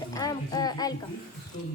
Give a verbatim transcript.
um, uh, Elka.